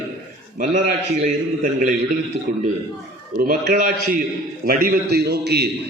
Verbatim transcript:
மன்னராட்சிகளை இருந்து தங்களை விடுவித்துக் கொண்டு ஒரு மக்களாட்சி வடிவத்தை நோக்கி